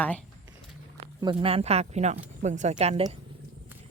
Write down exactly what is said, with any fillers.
เบิ่งนานพักพี่น้องเบิ่งซอยกันเด้อ